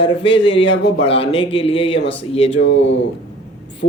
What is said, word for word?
surface area को बढ़ाने के लिए ये मस ये जो